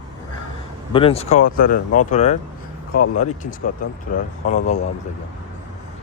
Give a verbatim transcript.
Birinchi qavatlari noturar, qolganlari ikkinchi qavatdan turar xonadonlarimiz ekan.